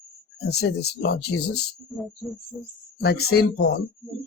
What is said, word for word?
And say this, Lord Jesus, Lord Jesus, like Saint Paul,